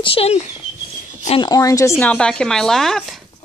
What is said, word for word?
And orange is now back in my lap.